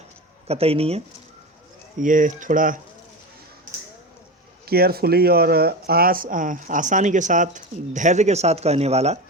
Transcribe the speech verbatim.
कतई नहीं है। ये थोड़ा केयरफुली और आस आसानी के साथ, धैर्य के साथ करने वाला